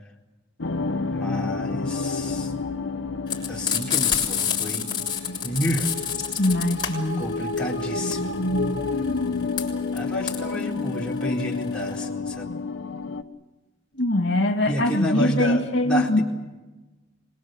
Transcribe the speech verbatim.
Mas assim que ele foi, foi complicadíssimo. Mas eu acho que tava de boa, já aprendi a lidar assim, sabe? Não é, E aquele a negócio vida da, aí fez. da arte